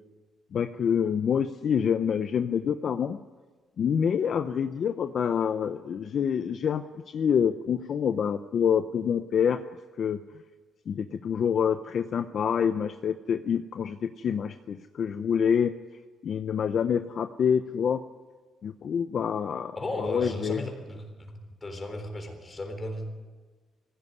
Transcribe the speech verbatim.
Bah, que moi aussi j'aime j'aime mes deux parents, mais à vrai dire, bah, j'ai j'ai un petit, heu, penchant, bah, pour, heu, pour mon père puisque il était toujours, heu, très sympa. Il m'achetait il quand j'étais petit, il m'achetait ce que je voulais. Il ne m'a jamais frappé, tu vois? Du coup, bah Ah bon? bah, Heu, ouais, j jamais j'ai de de de jamais frappé, genre jamais de la vie?